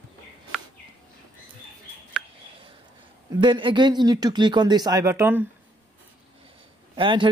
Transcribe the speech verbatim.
Then again you need to click on this I button, and here